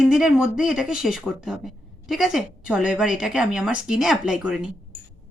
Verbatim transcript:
তিন দিনের মধ্যেই এটাকে শেষ করতে হবে। ঠিক আছে, চলো এবার এটাকে আমি আমার স্কিনে অ্যাপ্লাই করে নিই।